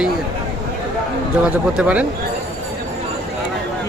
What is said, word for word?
যোগাযোগ করতে পারেন।